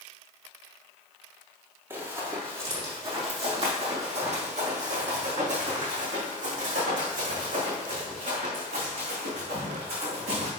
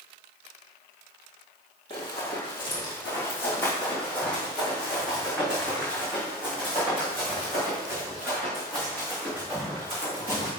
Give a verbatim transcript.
(no speech)